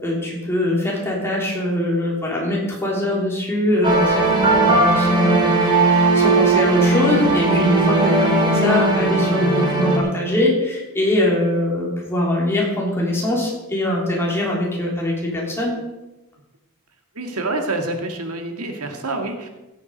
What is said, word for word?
Heu, tu peux faire ta tâche, heu, voilà, mettre trois heures dessus, heu, facilement, heu, sans sans penser à autre chose et puis une fois que tu as terminé ça, aller sur le document partagé et heu, pouvoir lire, prendre connaissance et interagir avec, heu, avec les personnes. Oui, c'est vrai, ça ça peut être une bonne idée, faire ça, oui.